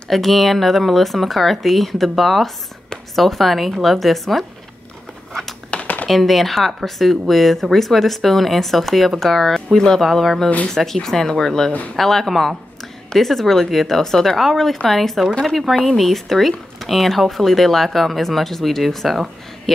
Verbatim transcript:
Again, another Melissa McCarthy, The Boss. So funny. Love this one. And then Hot Pursuit with Reese Witherspoon and Sofia Vergara. We love all of our movies. I keep saying the word love. I like them all. This is really good though. So they're all really funny. So we're going to be bringing these three. And hopefully they like them as much as we do. So yeah.